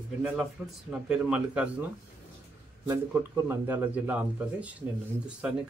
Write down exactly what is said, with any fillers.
వెన్నెల fruits. నా పేరు మల్లికార్జున, నందికొట్కూరు, నంద్యాల జిల్లా, ఆంధ్రప్రదేశ్. నేను హిందుస్థానీ